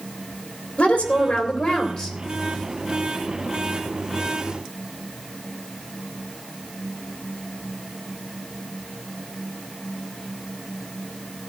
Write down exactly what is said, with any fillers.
Let us go around the grounds.